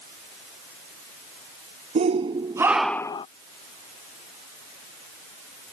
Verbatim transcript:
Hoo! Ha!